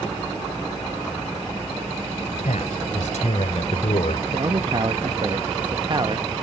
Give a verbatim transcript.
Cat is tearing at the door. The only cow is the first. The cow